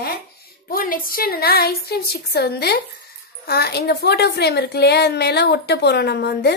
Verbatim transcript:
இப்போ நெக்ஸ்ட் என்னன்னா ice cream sticks வந்து இந்த போட்டோ ஃப்ரேம் இருக்கு இல்லையா அது மேல ஒட்ட போறோம் நம்ம வந்து